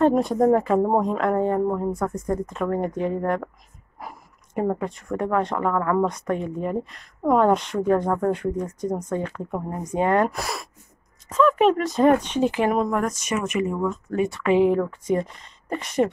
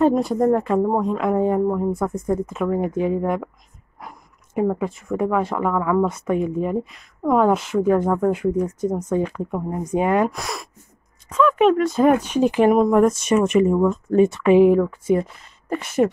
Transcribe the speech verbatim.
هاد المشهد ما كان المهم انايا المهم صافي ساليت الروينه ديالي دابا كما كتشوفوا. دابا ان شاء الله غنعمر السطيل ديالي وغنرش شويه ديال الجافيل وشويه ديال الزيت نسيق لكم هنا مزيان صافي البنات. هذا الشيء اللي كاين والله، هذا الشيء اللي هو اللي ثقيل وكثير داكشي